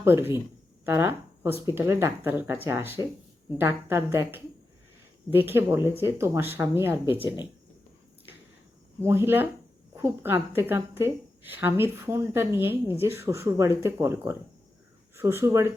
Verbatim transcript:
পারভিন তারা হসপিটালে ডাক্তারের কাছে আসে। ডাক্তার দেখে দেখে বলে যে তোমার স্বামী আর বেঁচে নেই। মহিলা খুব কাঁদতে কাঁদতে স্বামীর ফোনটা নিয়ে নিজের শ্বশুরবাড়িতে কল করে। শ্বশুরবাড়ি